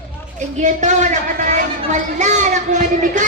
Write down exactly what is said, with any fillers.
Ito, wala ka tayo. Wala, nakuha ni Mika.